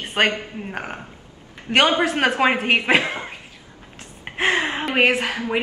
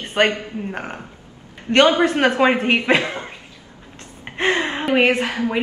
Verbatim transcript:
It's like, no, no, no. The only person that's going to Tahiti's family. Anyways, I'm waiting